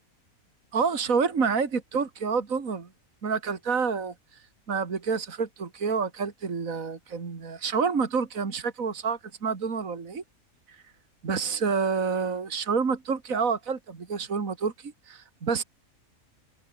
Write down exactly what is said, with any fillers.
اه شاورما عادي التركي، اه دونر. ما انا اكلتها. ما قبل كده سافرت تركيا واكلت ال كان شاورما تركيا، مش فاكر بصراحه كان اسمها دونر ولا ايه. بس آه الشاورما التركي اه اكلت قبل كده شاورما تركي. بس